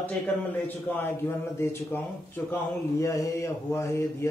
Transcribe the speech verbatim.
taken में ले चुका हूँ, गिवन में दे चुका हूँ, चुका हूँ, लिया है या हुआ है, दिया